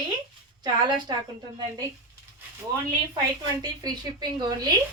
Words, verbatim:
చాలా స్టాక్ ఉంటుందండి. Only five twenty free shipping only.